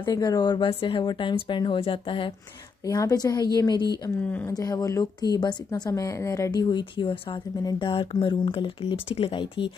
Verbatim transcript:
बातें करो और बस जो है वो टाइम स्पेंड हो जाता है। तो यहाँ पे जो है ये मेरी जो है वो लुक थी, बस इतना सा मैं रेडी हुई थी और साथ में मैंने डार्क मरून कलर की लिपस्टिक लगाई थी।